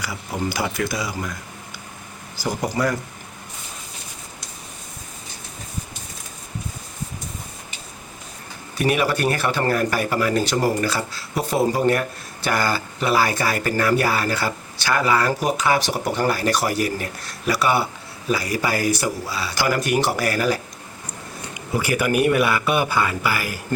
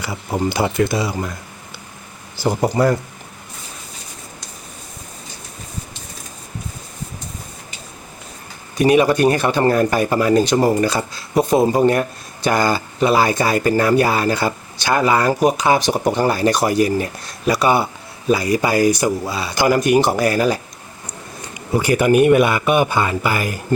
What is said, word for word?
ครับผมถอดฟิลเตอร์ออกมาสกปรกมากทีนี้เราก็ทิ้งให้เขาทำงานไปประมาณหนึ่งชั่วโมงนะครับพวกโฟมพวกนี้จะละลายกลายเป็นน้ำยานะครับชะล้างพวกคราบสกปรกทั้งหลายในคอยเย็นเนี่ยแล้วก็ไหลไปสู่ท่อน้ำทิ้งของแอร์นั่นแหละโอเคตอนนี้เวลาก็ผ่านไป